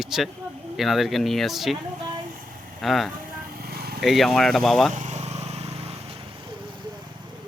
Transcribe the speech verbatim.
দিচ্ছে, এনাদেরকে নিয়ে এসছি। হ্যাঁ, এই যে আমার একটা বাবা,